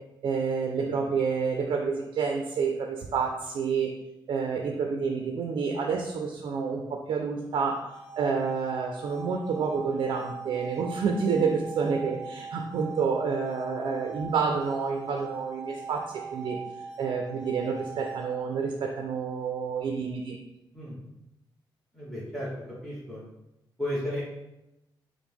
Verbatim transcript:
ehm, le proprie le proprie esigenze, i propri spazi, ehm, i propri limiti. Quindi adesso che sono un po' più adulta, ehm, sono molto poco tollerante nei confronti delle persone che appunto, ehm, ehm, invadono invadono i miei spazi e quindi, ehm, come dire, non rispettano non rispettano i limiti. Mh. Eh beh certo, capisco. Può essere